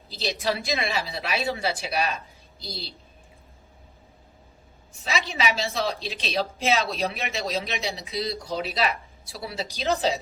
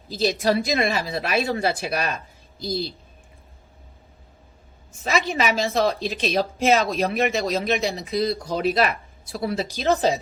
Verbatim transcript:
이게 전진을 하면서 라이놉 자체가 이 싹이 나면서 이렇게 옆에하고 연결되고 연결되는 그 거리가 조금 더 길었어야 돼요.